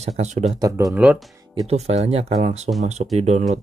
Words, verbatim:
misalkan sudah terdownload, itu filenya akan langsung masuk di download